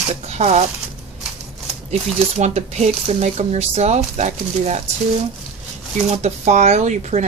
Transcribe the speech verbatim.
the cup. If you just want the pics and make them yourself, that can do that too. If you want the file, you print